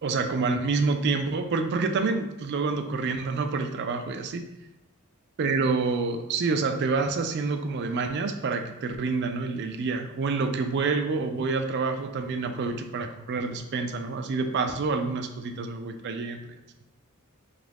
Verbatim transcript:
O sea, como al mismo tiempo, por- porque, también, pues luego ando corriendo, ¿no? Por el trabajo y así. Pero sí, o sea, te vas haciendo como de mañas para que te rinda, ¿no? El, el día. O en lo que vuelvo o voy al trabajo, también aprovecho para comprar despensa, ¿no? Así de paso, algunas cositas me voy trayendo. Y así.